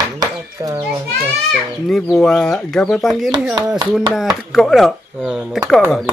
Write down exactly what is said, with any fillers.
Ini buah gapai panggil ni uh, sunah tekok tak? Uh, tekok ke?